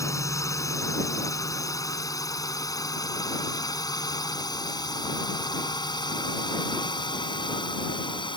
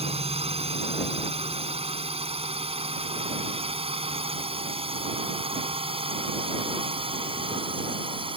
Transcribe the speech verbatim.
(no speech)